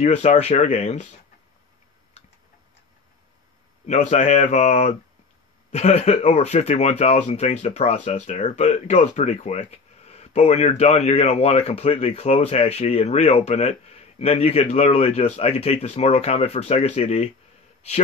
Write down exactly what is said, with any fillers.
U S R Share Games. Notice I have uh, over fifty-one thousand things to process there, but it goes pretty quick. But when you're done, you're going to want to completely close Hashi and reopen it. And then you could literally just, I could take this Mortal Kombat for Sega C D,